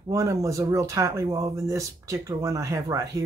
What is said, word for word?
One of them was a real tightly woven. This particular one I have right here